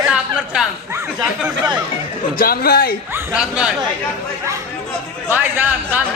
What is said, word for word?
আপনার চান্স। জান ভাই জান ভাই জান ভাই ভাই জান জান